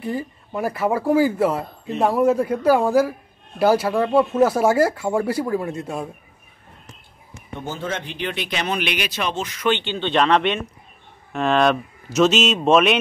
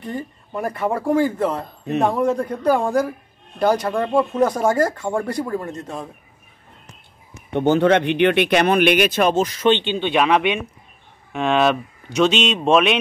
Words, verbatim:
কি মানে খাবার কমিয়ে দিতে হয়, কিন্তু আঙুর গাছের ক্ষেত্রে আমাদের ডাল ছাটার পর ফুল আসার আগে খাবার বেশি পরিমাণে দিতে হবে। তো বন্ধুরা ভিডিওটি কেমন লেগেছে অবশ্যই কিন্তু জানাবেন। যদি বলেন